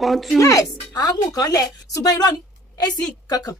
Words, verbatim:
Continue. Yes, àwọn kan lẹ̀ ṣùgbọ́n irọ́ ni. Èsì kankan.